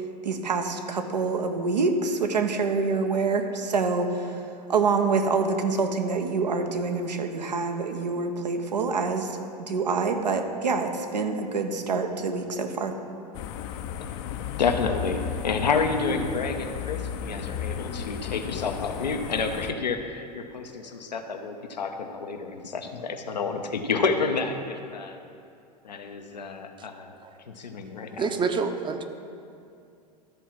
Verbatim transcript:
these past couple of weeks, which I'm sure you're aware. So along with all of the consulting that you are doing, I'm sure you have your plate full, as do I. But yeah, it's been a good start to the week so far. Definitely. And how are you doing, Greg and Chris? You guys are able to take yourself off mute. I know, Greg, you're, you're posting some stuff that we'll be talking about later in the session today, so I don't want to take you away from that if uh, that is uh, uh, consuming right now. Thanks, Mitchell. I'm t-